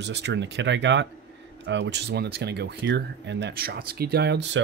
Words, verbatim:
resistor in the kit I got, uh, which is the one that's going to go here, and that Schottky diode. So